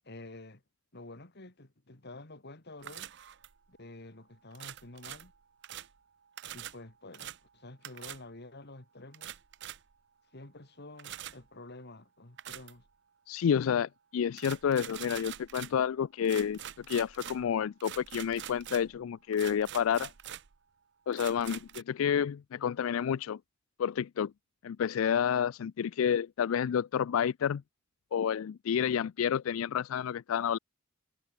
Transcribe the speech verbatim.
Eh, lo bueno es que te, te estás dando cuenta, bro, de lo que estabas haciendo mal. Y pues, pues, sabes que, bro, en la vida los extremos siempre son el problema, los extremos. Sí, o sea, y es cierto eso. Mira, yo te cuento algo que creo que ya fue como el tope que yo me di cuenta, de hecho, como que debería parar. O sea, man, siento que me contaminé mucho por TikTok. Empecé a sentir que tal vez el doctor Biter o el Tigre y Ampiero tenían razón en lo que estaban hablando.